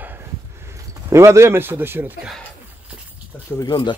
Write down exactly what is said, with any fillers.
I ładujemy się do środka. Tak to wygląda.